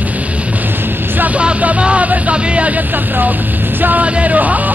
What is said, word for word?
Światła atomowe zabijać jest ten rok. Ciała nie ruchome.